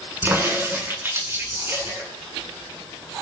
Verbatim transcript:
(no speech)